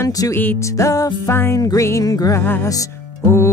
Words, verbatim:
to eat the fine green grass. Oh.